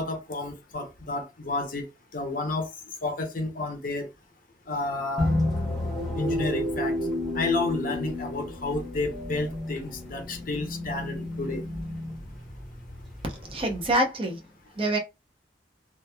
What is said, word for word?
the problems for that was it the one of focusing on their uh, engineering facts. I love learning about how they built things that still stand today. Exactly. They were